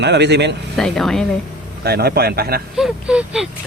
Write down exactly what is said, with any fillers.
น้อยแบบพี่ซีเมนต์ใส่น้อยเลยใส่น้อยปล่อยกันไปนะ